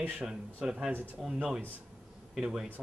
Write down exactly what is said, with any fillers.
sort of has its own noise in a way. It's